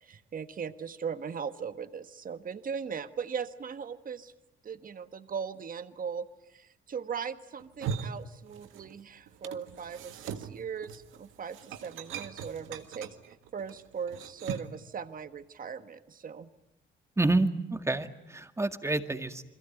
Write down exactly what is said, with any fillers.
I can't destroy my health over this. So I've been doing that. But yes, my hope is, the, you know, the goal, the end goal, to ride something out smoothly for five or six years, or five to seven years, whatever it takes, for for sort of a semi-retirement. So. Mhm. Okay. Well, that's great that you